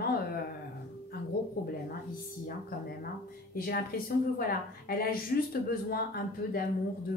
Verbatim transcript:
Euh, un gros problème hein, ici hein, quand même hein. Et j'ai l'impression que voilà, elle a juste besoin un peu d'amour, de